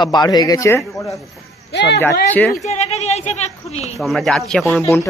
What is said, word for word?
বার হয়ে গেছে, সব যাচ্ছে। তো আমরা যাচ্ছি এখন বোনটা